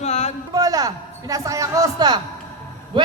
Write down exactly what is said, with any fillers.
Bola, pinasa kay Acosta.